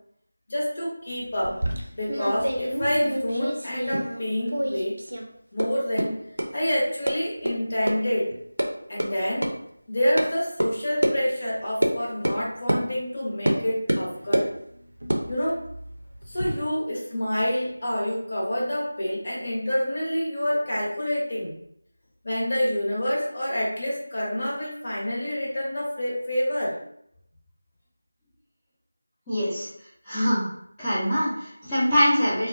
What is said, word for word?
just to keep up. Yeah, Because if Telugu I don't movies end up uh, paying way Purihatyam. more than I actually intended, and then there's the social pressure of for not wanting to make it difficult, you know. So you smile, uh, you cover the pill, and internally you are calculating when the universe or at least karma will finally return the fa- favor. Yes. Karma. Sometimes I wish